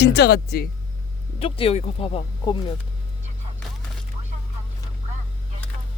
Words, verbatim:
진짜 같지? 쪽지 여기 거 봐봐 겉면